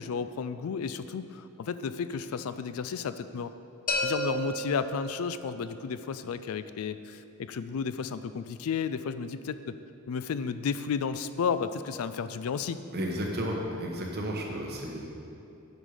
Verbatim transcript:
je vais reprendre goût et surtout, en fait, le fait que je fasse un peu d'exercice, ça va peut-être me dire me remotiver à plein de choses. Je pense, bah, du coup, des fois, c'est vrai qu'avec les avec le boulot, des fois, c'est un peu compliqué. Des fois, je me dis peut-être que le fait de me défouler dans le sport, bah, peut-être que ça va me faire du bien aussi. Exactement, exactement, je c'est